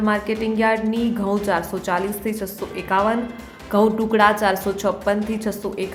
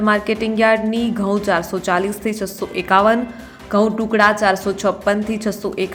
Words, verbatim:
marketing યાર્ડની ઘઉં ચારસો ચાલીસથી છસો એકાવન, ઘઉં ટુકડા ચારસો છપ્પનથી છસો એક